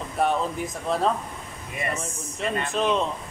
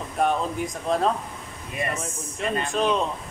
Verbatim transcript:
Pagkaon di sa kuno. Yes. Sa may Bunchon. So